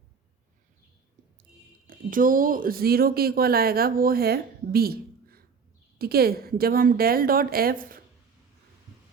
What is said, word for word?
जो ज़ीरो के इक्वल आएगा वो है बी। ठीक है, जब हम डेल डॉट एफ